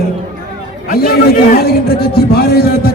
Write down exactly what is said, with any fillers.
ஐயா இன்னைக்கு ஆளுகின்ற கட்சி பாரதிய ஜனதா